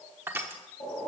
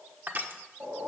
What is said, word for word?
(no speech)